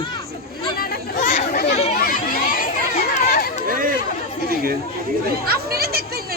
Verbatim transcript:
আপনারা দেখবেন না।